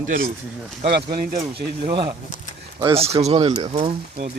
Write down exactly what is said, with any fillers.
Interview. Kakad, kun interview, se hilloa. Ai, se on suonilleen, huh?